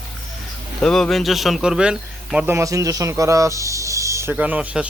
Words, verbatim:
তো এভাবে ইনজেকশন করবেন। মর্দমাস ইনজেকশন করা শেখানো শেষ